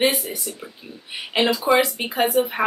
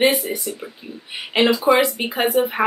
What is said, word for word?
This is super cute. And of course, because of how